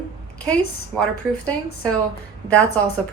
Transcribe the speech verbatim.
case, waterproof thing, so that's also